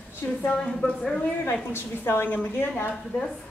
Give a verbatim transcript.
She was selling her books earlier, and I think she'll be selling them again after this.